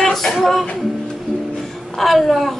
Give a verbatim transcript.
Alors